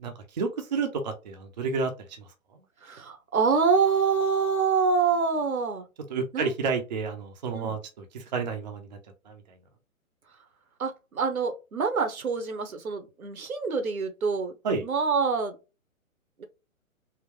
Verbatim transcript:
なんか既読スルーとかって、あの、どれぐらいあったりしますか？ああ、ちょっとうっかりなん開いて、あの、そのうん。ままちょっと気づかれないままになっちゃったみたいな。あ、あの、まま生じます。その、うん、頻度で言うと、はい。まあ